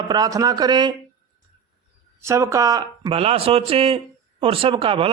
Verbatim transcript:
प्रार्थना करें, सबका भला सोचें और सबका भला